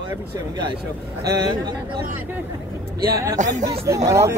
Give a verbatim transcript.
Every seven guys. So, uh, yeah, I'm just.